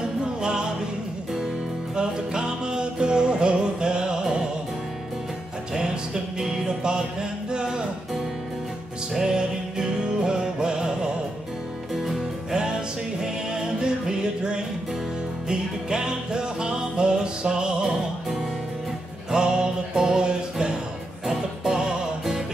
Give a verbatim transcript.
in the lobby of the Commodore Hotel. I chanced to meet a bartender who said he knew her well. As he handed me a drink, he began to hum a song. All the boys down